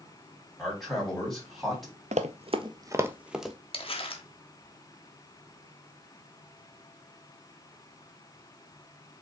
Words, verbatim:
our travelers hot.